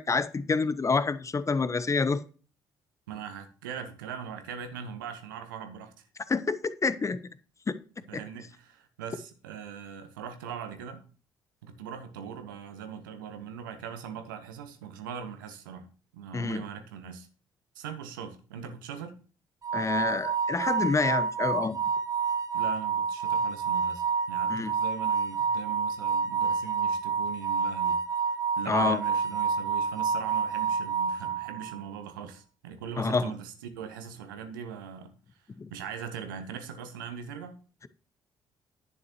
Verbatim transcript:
عايز تتجنن وتبقى واحد من الشرطه المدرسيه دول. ما انا هحكي لك الكلام، انا بعد كده بقيت منهم بقى عشان اعرف اهرب براحتي. فاهمني؟ بس آه فرحت بقى بعد كده، كنت بروح الطابور بقى زي ما قلت لك بهرب منه. بعد كده مثلا بطلع الحصص، ما كنتش بهرب من الحصص الصراحه، انا عمري ما هربت من الحصص. بس انا كنت شاطر. انت كنت شاطر؟ آه الى حد ما يعني، مش قوي. اه لا انا ما كنتش شاطر خالص في المدرسه، يعني حتى كنت دايما اللي كنت دايما مثلا المدرسين يشتكوني لاهلي، اللي هو اه يعمل ده ما يسويش. فانا الصراحه ما بحبش ال... ما بحبش الموضوع ده خالص. يعني كل ما سيره اه المدرسة تيجي والحصص والحاجات دي ب... مش عايزها ترجع. انت نفسك اصلا الايام دي ترجع؟